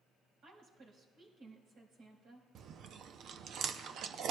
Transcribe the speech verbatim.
I must put a squeak in it, said Santa.